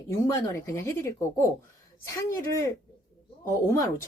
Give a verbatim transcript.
육만 원에 그냥 해드릴 거고 상의를 어, 오만 오천 원